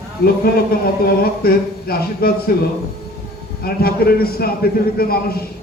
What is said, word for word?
লক্ষ লক্ষ মতভক্তের যে আশীর্বাদ ছিল, আর ঠাকুরের ইচ্ছা পৃথিবীতে মানুষ